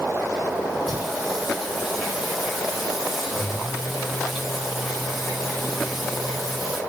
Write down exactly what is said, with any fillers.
(no speech)